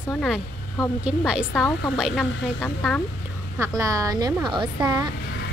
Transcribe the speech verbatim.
số này không chín bảy sáu không bảy năm hai tám tám, hoặc là nếu mà ở xa